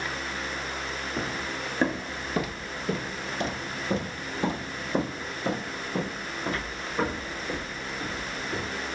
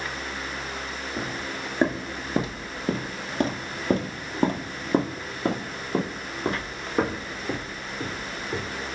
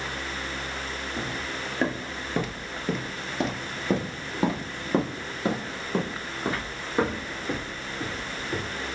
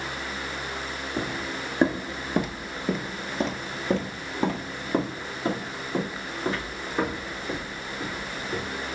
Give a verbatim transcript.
(no speech)